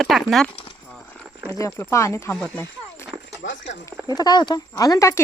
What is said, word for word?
टाकणार म्हणजे आपलं पाणी थांबत नाही. इथं काय होतं अजून टाकी.